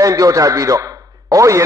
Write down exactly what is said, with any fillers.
ပြောထားပြီးတော့ဩ